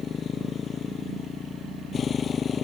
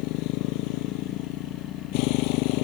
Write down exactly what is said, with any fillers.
(no speech)